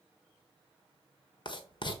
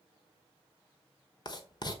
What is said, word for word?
(no speech)